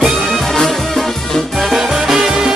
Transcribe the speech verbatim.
(no speech)